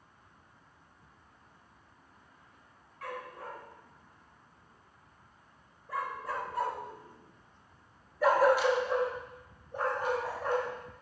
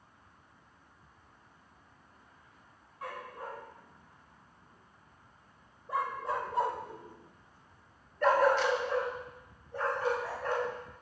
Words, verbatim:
(no speech)